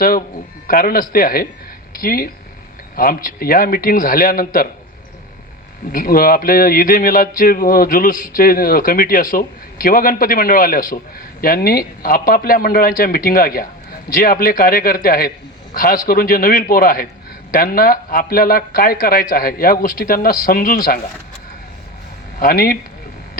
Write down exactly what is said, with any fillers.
तर कारणच ते आहे की आमच्या या मीटिंग झाल्यानंतर आपले ईद ए मिलादचे जुलूसचे कमिटी असो किंवा गणपती मंडळवाले असो यांनी आपापल्या मंडळांच्या मिटिंगा घ्या. जे आपले कार्यकर्ते आहेत, खास करून जे नवीन पोरं आहेत, त्यांना आपल्याला काय करायचं आहे या गोष्टी त्यांना समजून सांगा आणि